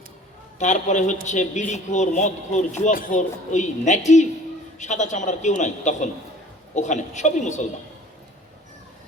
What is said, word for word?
তারপরে হচ্ছে বিড়িখোর, মদখোর, জুয়াখোর, ওই নেটিভ সাদা চামড়ার কেউ নাই তখন ওখানে, সবই মুসলমান।